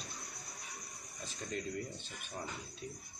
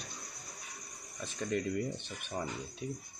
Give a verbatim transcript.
आज का डेट भी है सब सवाल ये, ठीक है।